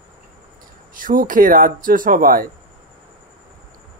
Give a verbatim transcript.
সুখে রাজ্যসভায়